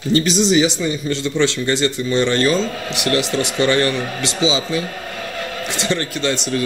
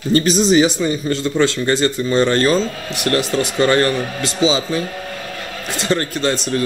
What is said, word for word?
Небезызвестный, между прочим, газеты «Мой район», Василеостровского района, бесплатный, который кидается людям.